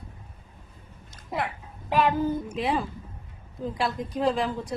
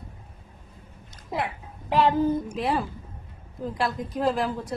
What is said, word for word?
ব্যায়াম ব্যায়াম তুমি কালকে কিভাবে ব্যায়াম করছো